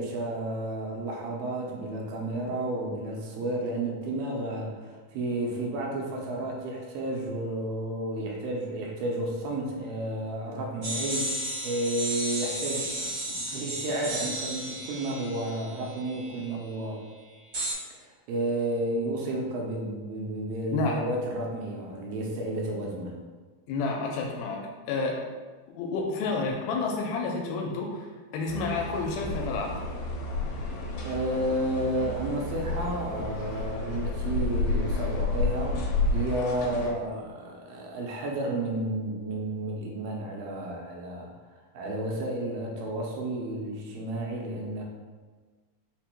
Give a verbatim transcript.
اللحظات بلا كاميرا وبلا تصوير، لأن الدماغ في في بعض الفترات يحتاج يحتاج يحتاج الصمت آه، الرغم من أي آه، يحتاج الابتعاد عن كل ما هو رقمي وكل ما هو آه، يوصلك ب- ب- نعم. بالأدوات الرقمية اللي هي السائلة توازنا. نعم، أتفق معك. أه و- وفي نظرك ما النصيحة التي تود أن يسمعها كل شاب في هذا العقل؟ آه، النصيحة آه، التي سأعطيها هي الحذر من من من الإدمان على على على وسائل التواصل الاجتماعي، لأن